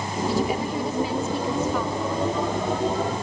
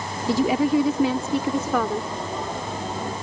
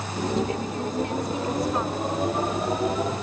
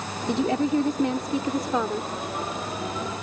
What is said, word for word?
Did you ever hear this man speak of his father?